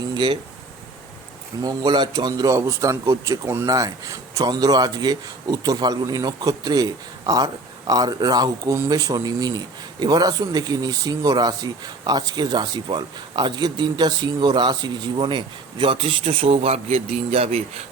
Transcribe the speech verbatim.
সিংহে, মঙ্গল আর চন্দ্র অবস্থান করছে কন্যায়, চন্দ্র আজকে উত্তর ফাল্গুনী নক্ষত্রে, আর আর রাহু কুম্ভে, শনি মিনে। এবার আসুন দেখে নিই সিংহ রাশি আজকের রাশিফল। আজকের দিনটা সিংহ রাশির জীবনে যথেষ্ট সৌভাগ্যের দিন যাবে।